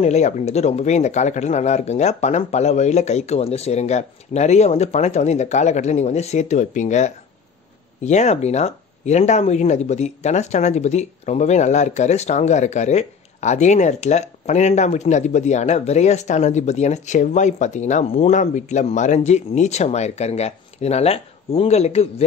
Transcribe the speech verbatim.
நிலை அப்படின்றது ரொம்பவே இந்த காலகட்டத்தில் நல்லா இருக்குங்க. பணம் பல வழியில் கைக்கு வந்து சேருங்க. நிறைய வந்து பணத்தை வந்து இந்த காலகட்டத்தில் நீங்கள் வந்து சேர்த்து வைப்பீங்க. ஏன் அப்படின்னா இரண்டாம் வீட்டின் அதிபதி தனஸ்தானாதிபதி ரொம்பவே நல்லா இருக்காரு, ஸ்ட்ராங்காக இருக்காரு. அதே நேரத்தில் பன்னிரெண்டாம் வீட்டின் அதிபதியான விரயஸ்தானாதிபதியான செவ்வாய் பார்த்தீங்கன்னா மூணாம் வீட்டில் மறைஞ்சு நீச்சமாக இருக்காருங்க. இதனால உங்களுக்கு